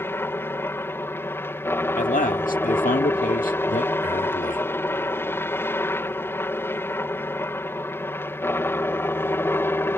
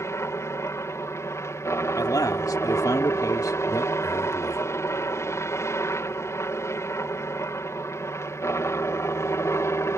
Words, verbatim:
At last, they found a place that burned away.